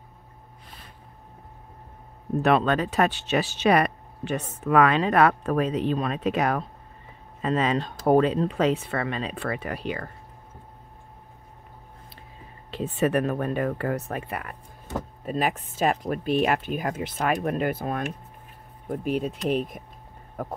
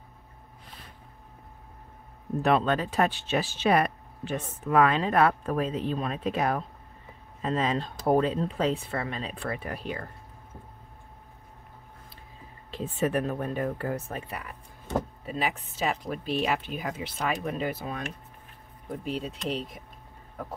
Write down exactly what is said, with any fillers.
Don't let it touch just yet. Just line it up the way that you want it to go, and then hold it in place for a minute for it to adhere. Okay, so then the window goes like that. The next step would be, after you have your side windows on, would be to take